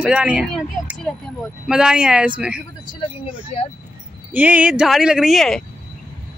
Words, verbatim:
मजा नहीं है, अच्छे रहते हैं बहुत, मजा नहीं आया इसमें, बहुत अच्छे लगेंगे बट यार ये ये झाड़ी लग रही है।